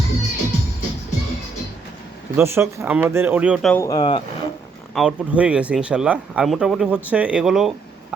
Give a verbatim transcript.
দর্শক আমাদের অডিওটাও আউটপুট হয়ে গেছে ইনশাল্লাহ। আর মোটামুটি হচ্ছে এগুলো